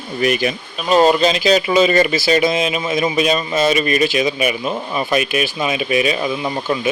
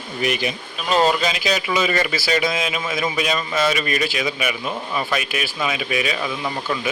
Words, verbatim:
ഉപയോഗിക്കാൻ. നമ്മൾ ഓർഗാനിക്കായിട്ടുള്ള ഒരു ഹെർബിസൈഡിനും ഇതിനു മുമ്പ് ഞാൻ ഒരു വീഡിയോ ചെയ്തിട്ടുണ്ടായിരുന്നു. ഫൈറ്റേഴ്സ് എന്നാണ് അതിൻ്റെ പേര്. അതും നമുക്കുണ്ട്.